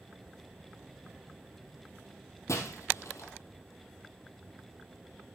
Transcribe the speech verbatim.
(no speech)